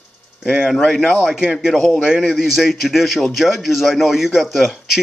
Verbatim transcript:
And right now I can't get a hold of any of these eight judicial judges. I know you got the chief